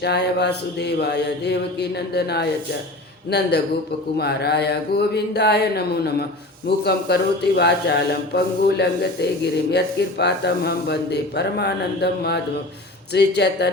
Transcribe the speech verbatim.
चाय वासुदेवाय देवकी नंदनाय च नंदगोपकुमाराय गोविंदाय नमो नमः। मूकं करोति वाचालं पंगुलंघते गिरिं यत्कृपातमहं वन्दे परमानन्दं माधवं। श्री चैतन्य